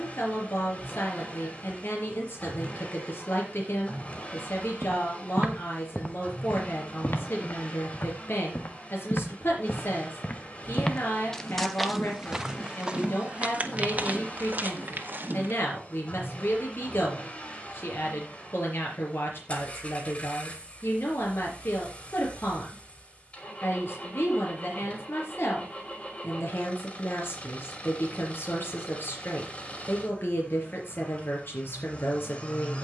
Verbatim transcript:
The fellow bobbed silently, and Annie instantly took a dislike to him, his heavy jaw, long eyes, and low forehead almost hidden under a thick bang. As Mister Putney says, he and I have our records, and we don't have to make any pretenses. And now, we must really be going, she added, pulling out her watch by its leather guard. You know I might feel put upon. I used to be one of the hands myself. In the hands of masters, they become sources of strength. They will be a different set of virtues from those of New England.